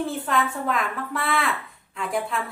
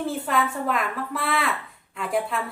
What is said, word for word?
มีความสว่างมากๆอาจจะทำ